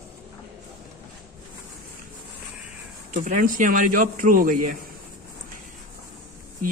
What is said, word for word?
तो फ्रेंड्स ये हमारी जॉब ट्रू हो गई है।